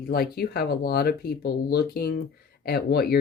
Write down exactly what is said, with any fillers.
Like, you have a lot of people looking at what you're